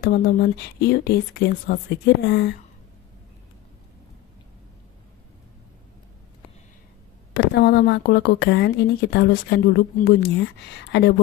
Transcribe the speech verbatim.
teman-teman. Yuk di screenshot segera. Pertama-tama aku lakukan, ini kita haluskan dulu bumbunya. Ada